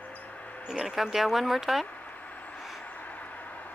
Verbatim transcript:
You gonna come down one more time?